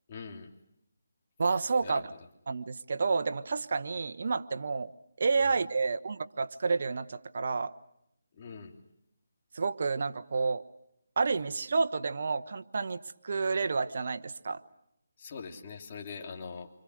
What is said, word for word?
うん。は、そうかなるほど。ったんですけど、でも確かに今ってもう エーアイ うん。で音楽が作れるようになっちゃったから、うん。すごくなんかこう、ある意味素人でも簡単に作れるわけじゃないですか。そうですね。それで、あの、